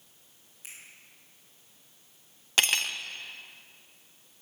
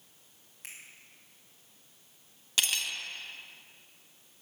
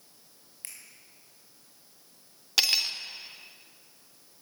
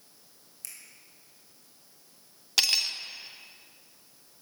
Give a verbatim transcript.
(no speech)